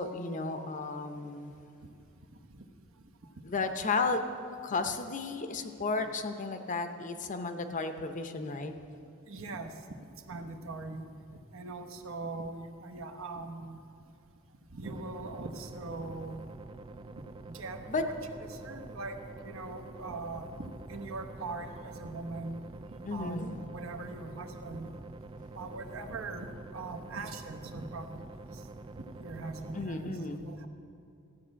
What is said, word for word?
you know, um, the child custody support, something like that, it's a mandatory provision, right? Yes, it's mandatory. And also, yeah, um, you will also get But purchaser, like, you know, uh, in your part as a woman, mhm. um, whatever your husband, uh, whatever um, assets or properties your husband Mhm, has, mhm. will have.